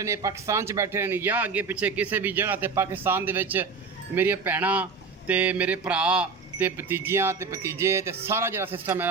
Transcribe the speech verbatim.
ਨੇ ਪਾਕਿਸਤਾਨ 'ਚ ਬੈਠੇ ਨੇ ਜਾਂ ਅੱਗੇ ਪਿੱਛੇ ਕਿਸੇ ਵੀ ਜਗ੍ਹਾ ਤੇ ਪਾਕਿਸਤਾਨ ਦੇ ਵਿੱਚ ਮੇਰੀਆਂ ਭੈਣਾਂ ਤੇ ਮੇਰੇ ਭਰਾ ਤੇ ਭਤੀਜੀਆਂ ਤੇ ਭਤੀਜੇ ਤੇ ਸਾਰਾ ਜਿਹੜਾ ਸਿਸਟਮ ਹੈ